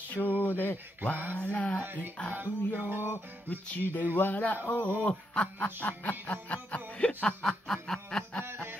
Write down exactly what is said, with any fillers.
緒で笑い合うよ、うちで笑おう。